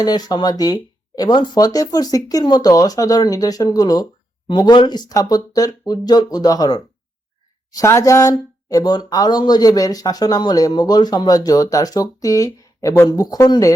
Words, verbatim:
হুমায়ুনের সমাধি এবং ফতেপুর সিক্রির মতো অসাধারণ নিদর্শনগুলো মুঘল স্থাপত্যের উজ্জ্বল উদাহরণ। শাহজাহান এবং আওরঙ্গজেবের শাসনামলে মুঘল সাম্রাজ্য তার শক্তি এবং ভূখণ্ডের